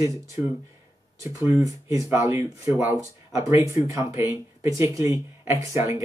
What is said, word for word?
to to prove his value throughout a breakthrough campaign, particularly excelling